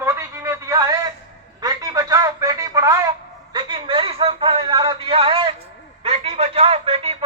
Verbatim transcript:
मोदी जी ने दिया है बेटी बचाओ बेटी पढ़ाओ, लेकिन मेरी संस्था ने नारा दिया है बेटी बचाओ बेटी